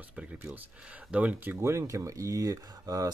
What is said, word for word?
прикрепился, довольно-таки голеньким, и